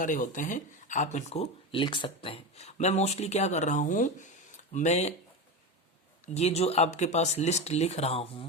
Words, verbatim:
सारे होते हैं, आप इनको लिख सकते हैं। मैं मोस्टली क्या कर रहा हूं, मैं ये जो आपके पास लिस्ट लिख रहा हूं